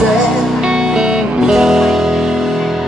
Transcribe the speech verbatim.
(no speech)